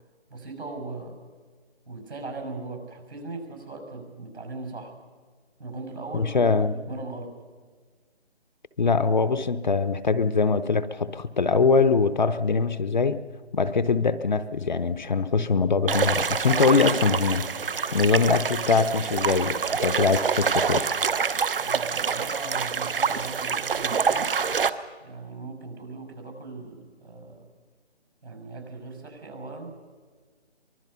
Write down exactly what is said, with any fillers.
بسيطة و... وبتسهل عليا الموضوع، بتحفزني في نفس الوقت بتعلمني صح. أنا كنت الأول مش بتمرن غلط. لا، هو بص، انت محتاج زي ما قلت لك تحط خطة الأول وتعرف الدنيا ماشية ازاي، وبعد كده تبدأ تنفذ. يعني مش هنخش في الموضوع بدماغك، بس انت قول لي اصلا يعني نظام الأكل بتاعك ماشي ازاي؟ انت كده عايز تخس كده. بصراحة مش أحسن حاجة الأكل بتاعي، يعني ممكن طول اليوم كده باكل آه، يعني أكل غير صحي أولا،